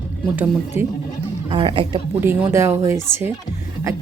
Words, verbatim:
মোটামুটি। আর একটা পুডিংও দেওয়া হয়েছে।